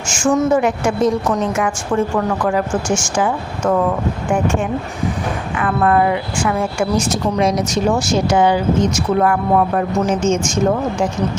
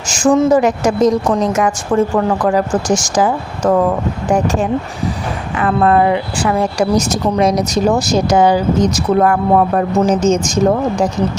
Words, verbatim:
সুন্দর একটা বেলকনি গাছ পরিপূর্ণ করার প্রচেষ্টা। তো দেখেন আমার স্বামী একটা মিষ্টি কুমড়া এনেছিল, সেটার বীজগুলো আম্মু আবার বুনে দিয়েছিল। দেখেন